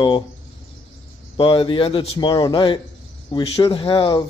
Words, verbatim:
So by the end of tomorrow night, we should have